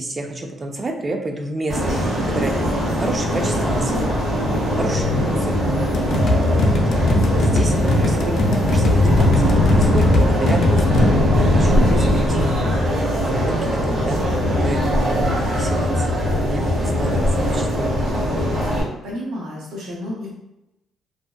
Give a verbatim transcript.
Если я хочу потанцевать, то я пойду в место, которое хорошее качество музыки, хорошая музыка. Здесь она происходит, происходит танцы, происходит благодаря музыке. Очень много людей, когда поэтому веселиться, мне складывается очень. Понимаю, слушай, ну